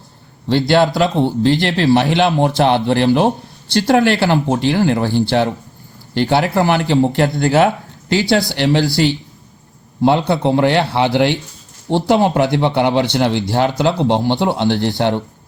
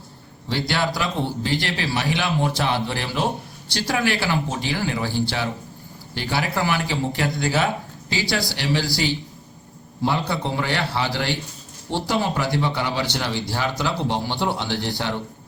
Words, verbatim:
విద్యార్థులకు బీజేపీ మహిళా మోర్చా ఆధ్వర్యంలో చిత్రలేఖనం పోటీలు నిర్వహించారు. ఈ కార్యక్రమానికి ముఖ్య అతిథిగా టీచర్స్ ఎమ్మెల్సీ మల్క కొమరయ్య హాజరై ఉత్తమ ప్రతిభ కనబరిచిన విద్యార్థులకు బహుమతులు అందజేశారు.